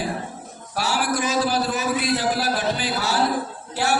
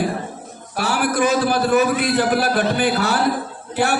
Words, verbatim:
काम क्रोध मद रोग की जबला घट में खान, क्या